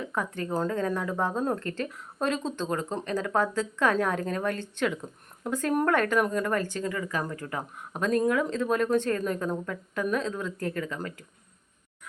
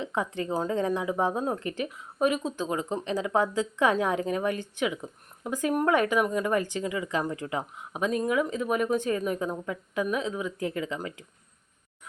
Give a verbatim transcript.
കത്രിക കൊണ്ട് ഇങ്ങനെ നടുഭാഗം നോക്കിയിട്ട് ഒരു കുത്തു കൊടുക്കും. എന്നിട്ട് പതുക്കെ ആ ഞാരിങ്ങനെ വലിച്ചെടുക്കും. അപ്പോൾ സിമ്പിളായിട്ട് നമുക്ക് ഇങ്ങോട്ട് വലിച്ചിങ്ങോട്ട് എടുക്കാൻ പറ്റും കേട്ടോ. അപ്പോൾ നിങ്ങളും ഇതുപോലെയൊക്കെ ചെയ്ത് നോക്കുക, നമുക്ക് പെട്ടെന്ന് ഇത് വൃത്തിയാക്കി എടുക്കാൻ പറ്റും.